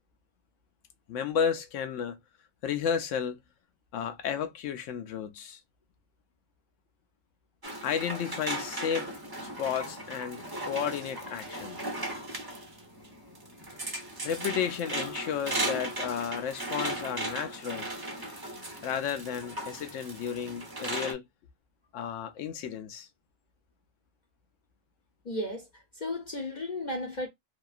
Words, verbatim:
Members can uh, rehearsal uh, evacuation routes, identify safe spots, and coordinate action. Reputation ensures that uh, response are natural rather than hesitant during real uh, incidents. Yes, so children benefit